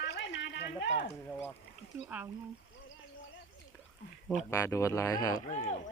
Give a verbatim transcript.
ปลาโดดหลายครับ